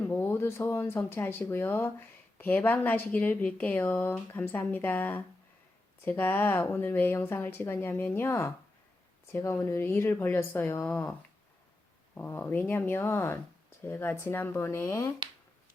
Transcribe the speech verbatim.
모두 소원 성취하시고요. 대박 나시기를 빌게요. 감사합니다. 제가 오늘 왜 영상을 찍었냐면요. 제가 오늘 일을 벌렸어요. 어, 왜냐면 제가 지난번에